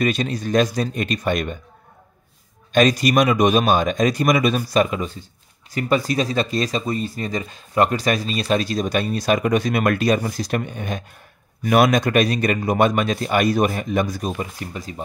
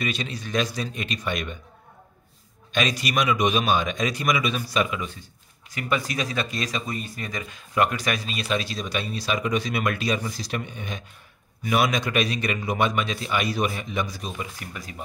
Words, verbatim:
Duration is less than eighty five है। Erythema नोडोजम आ रहा है, एरिथीमा नोडोजम सार्कोइडोसिस, सिंपल सीधा सीधा केस है, कोई इसमें अंदर रॉकेट साइंस नहीं है, सारी चीज़ें बताई हुई हैं। सार्कोइडोसिस में मल्टी ऑर्गन सिस्टम है, नॉन नेक्रोटाइजिंग ग्रैनुलोमास बन जाती है आईज और लंग्स के ऊपर, सिंपल सी बात।